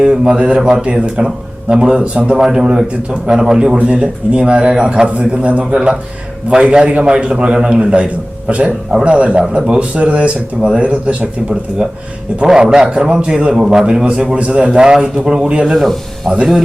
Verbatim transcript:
മതേതര പാർട്ടി നിൽക്കണം, നമ്മൾ സ്വന്തമായിട്ട് നമ്മുടെ വ്യക്തിത്വം, കാരണം പള്ളി പൊളിഞ്ഞില്ല ഇനിയും ആരെ കാത്തു നിൽക്കുന്നതെന്നൊക്കെയുള്ള വൈകാരികമായിട്ടുള്ള പ്രകടനങ്ങൾ ഉണ്ടായിരുന്നു. പക്ഷേ അവിടെ അതല്ല, അവിടെ ബഹുസ്വരതയെ ശക്തി മതേതരത്തെ ശക്തിപ്പെടുത്തുക. ഇപ്പോൾ അവിടെ അക്രമം ചെയ്തത്, ഇപ്പോൾ ബാബരി മസ്ജിദ് പൊളിച്ചത് എല്ലാ ഹിന്ദുക്കളും കൂടിയല്ലല്ലോ, അതിലൊരു